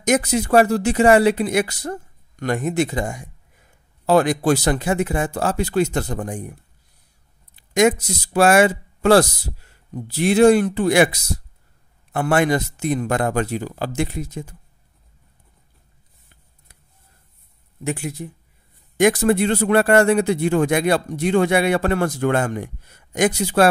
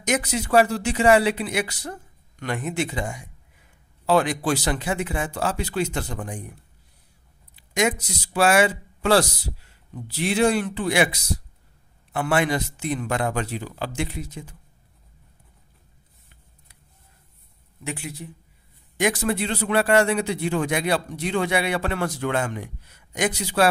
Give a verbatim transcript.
X square तो दिख रहा है लेकिन एक्स नहीं दिख रहा है, और एक कोई संख्या दिख रहा है, तो आप इसको इस तरह से बनाइए, x square plus zero into x और माइनस तीन बराबर जीरो। अब देख लीजिए, तो देख लीजिए एक्स में जीरो से गुणा करा देंगे तो जीरो हो जाएगी, अब जीरो हो जाएगा, ये अपने मन से जोड़ा है हमने। X square